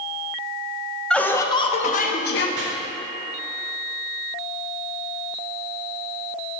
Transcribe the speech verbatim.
Oh my God!